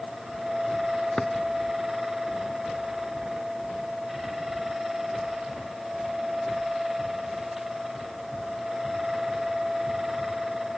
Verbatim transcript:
(no speech)